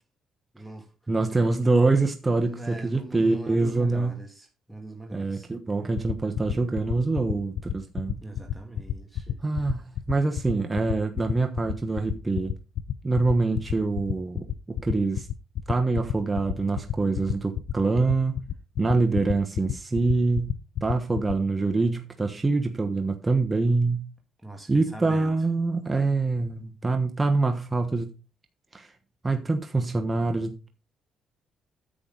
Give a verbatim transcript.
Não, Nós temos dois históricos aqui é, de não, não é dos peso, né? melhores. Não é dos É, melhores. que bom que a gente não pode estar julgando os outros, né? Exatamente. Ah, mas assim, é, da minha parte do R P, normalmente o, o Chris tá meio afogado nas coisas do clã, na liderança em si, tá afogado no jurídico, que tá cheio de problema também, Nossa, fiquei e tá, sabendo. é, tá, tá numa falta de, ai, tanto funcionário,